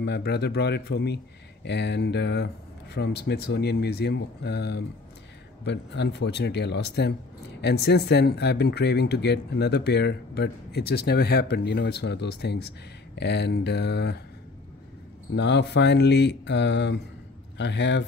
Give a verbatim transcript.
My brother brought it for me, and uh, from Smithsonian Museum, um, but unfortunately I lost them. And since then I've been craving to get another pair, but it just never happened. You know, it's one of those things. And uh, now finally um, I have